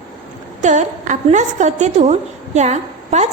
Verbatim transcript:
तर आपणास कथेतून या पाच